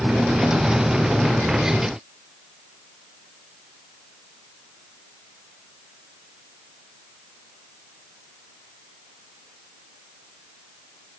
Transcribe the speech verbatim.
(no speech)